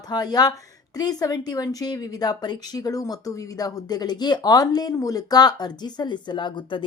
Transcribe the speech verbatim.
Three seventy one J ವಿವಿಧ ಪರೀಕ್ಷೆಗಳು ಮತ್ತು ವಿವಿಧ ಹುದ್ದೆಗಳಿಗೆ ಆನ್ಲೈನ್ ಮೂಲಕ ಅರ್ಜಿ ಸಲ್ಲಿಸಲಾಗುತ್ತದೆ.